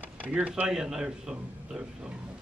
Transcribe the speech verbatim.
You're saying there's some there's some